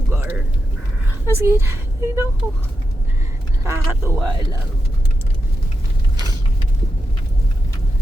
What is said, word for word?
lugar. As in, hindi ako. Nakakatuwa lang.